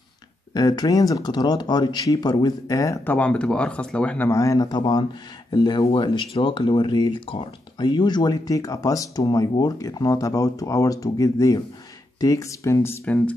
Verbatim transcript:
trains القطارات are cheaper with a طبعا بتبقى ارخص لو احنا معانا طبعا اللي هو الاشتراك اللي هو الريل كارد. I usually take a bus to my work. It's not about two hours to get there. Take spend spend